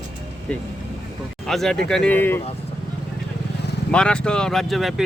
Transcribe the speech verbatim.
आज या ठिकाणी महाराष्ट्र राज्यव्यापी